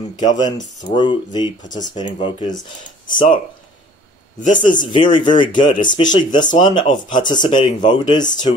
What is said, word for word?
governed through the participating invokers. So this is very, very good, especially this one of participating voters to